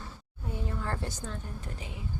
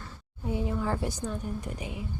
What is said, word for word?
Ayun yung harvest natin today.